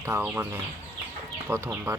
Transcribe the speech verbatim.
তাও মানে প্রথমবার